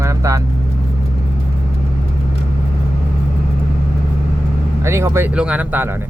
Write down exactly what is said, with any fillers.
น้ำตาลอันนี้เขาไปโรงงานน้ำตาลเหรอเนี่ย